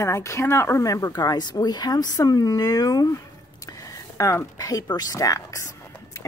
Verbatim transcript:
And I cannot remember, guys, we have some new um, paper stacks.